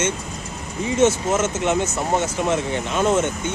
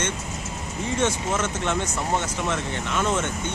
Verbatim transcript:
Videos போடுறதுக்கு எல்லாமே செம்ம கஷ்டமாக இருக்குங்க. நானும் ஒரு